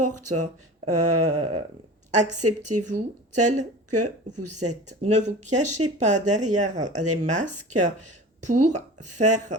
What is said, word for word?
porte, euh, acceptez-vous tel que vous êtes. Ne vous cachez pas derrière les masques pour faire